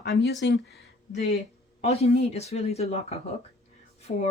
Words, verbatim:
I'm using the, all you need is really the locker hook for